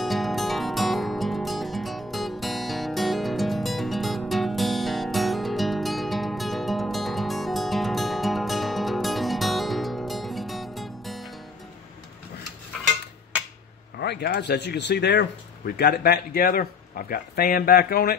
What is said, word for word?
All right, guys, as you can see there, we've got it back together. I've got the fan back on it.